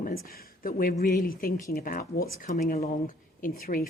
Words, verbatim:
that we're really thinking about what's coming along in three